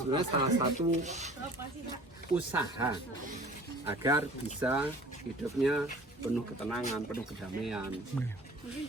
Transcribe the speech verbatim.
sebenarnya salah satu usaha agar bisa hidupnya penuh ketenangan, penuh kedamaian.